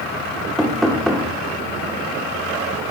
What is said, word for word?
(no speech)